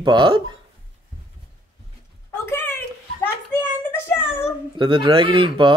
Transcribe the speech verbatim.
Bob? Okay, that's the end of the show. Did the dragon eat Bob?